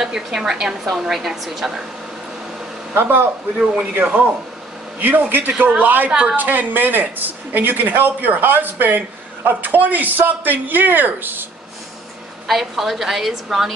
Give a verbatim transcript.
up your camera and the phone right next to each other. How about we do it when you get home? You don't get to go How live about... for ten minutes and you can help your husband of twenty something years. I apologize, Ronnie.